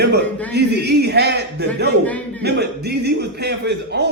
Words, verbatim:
Remember, Eazy-E had the dough. Remember, D Z was paying for his own.